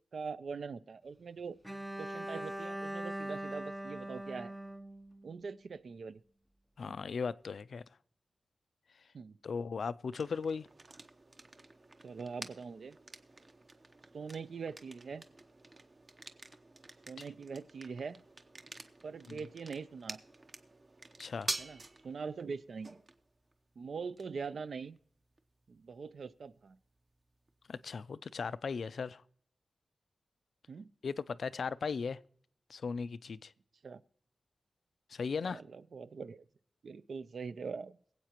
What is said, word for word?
का वर्णन होता है, और उसमें जो क्वेश्चन टाइप होती है उसमें बस सीधा सीधा बस ये बताओ क्या है, उनसे अच्छी रहती है ये वाली। हाँ ये बात तो है खैर। हम्म। तो आप पूछो फिर कोई। चलो आप बताओ मुझे। सोने की वह चीज है, सोने की वह चीज है, पर बेचे नहीं सुनार। अच्छा। है ना, सुनार उसे बेचता नहीं है। मोल तो ज्यादा नहीं, बहुत है उसका भार। अच्छा वो तो चारपाई है सर। हम्म। ये तो पता है चारपाई है, सोने की चीज। अच्छा। सही है ना। चलो बहुत बढ़िया से, बिल्कुल सही जवाब।